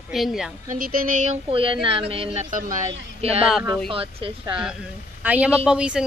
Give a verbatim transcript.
Yun lang. Nandito na yung kuya namin na tamad. Kaya nakakotse siya. Mm -mm. Ayaw mapawisan